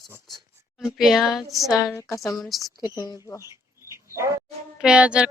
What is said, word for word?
পেঁয়াজ আর কাঁচামরিচ কেটে নেব। পেঁয়াজ আর